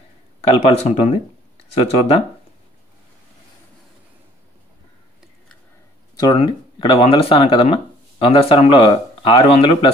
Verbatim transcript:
కలపాల్సి ఉంటుంది. సో చూద్దాం. చూడండి ఇక్కడ వందల స్థానం కదమ్మా, వందల స్థానంలో ఆరు వందలు ప్లస్